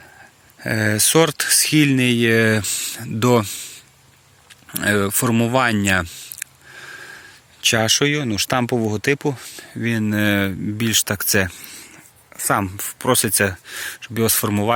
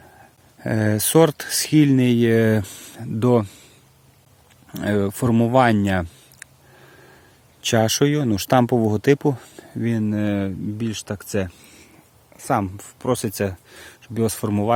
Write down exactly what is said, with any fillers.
Сорт схильний до формування чашею, ну, штампового типу. Він більш так це сам проситься, щоб його сформувати.